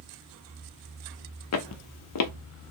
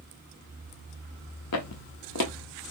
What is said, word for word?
(no speech)